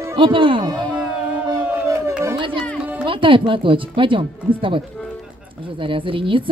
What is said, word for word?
Опа! Молодец. Хватай платочек. Пойдем, мы с тобой. Уже Заря заренится.